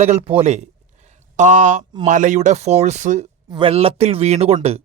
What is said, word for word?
കൾ പോലെ ആ മലയുടെ ഫോഴ്സ് വെള്ളത്തിൽ വീണുകൊണ്ട്